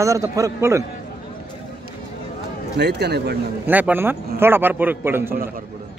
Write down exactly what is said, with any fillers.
हजाराचा फरक पडेल नाही, इतका नाही पडणार नाही पडणार थोडाफार फरक पडेल समजा.